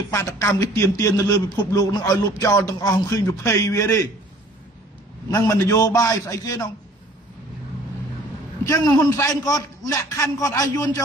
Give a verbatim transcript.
ba đặc cam cái tiền tiền nó lừa bị phục luôn nó oi lụp cho tầng ong khinh được pay về đi năng mình vô bay sai kia không chẳng hôn sai con lẹ khăn con ai cho